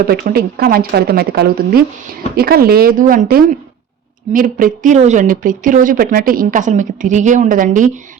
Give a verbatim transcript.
పెట్టుకుంటే ఇంకా మంచి ఫలితం అయితే కలుగుతుంది. ఇక లేదు అంటే మీరు ప్రతిరోజు అండి ప్రతిరోజు పెట్టుకున్నట్టే ఇంకా అసలు మీకు తిరిగే ఉండదండి.